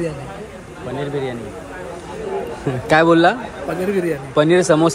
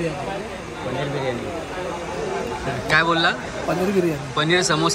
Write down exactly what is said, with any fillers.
पनीर बिर्याणी काय बोलला? पनीर बिर्याणी, पनीर समोसा.